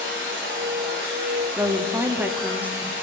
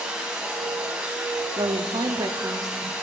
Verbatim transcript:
Where you'll find breadcrumbs,